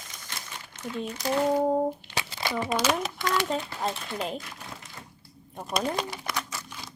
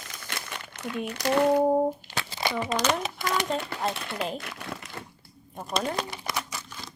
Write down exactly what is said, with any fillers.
그리고 요거는 파란색 아이클레이, 요거는